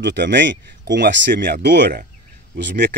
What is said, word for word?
Também com a semeadora, os mecanismos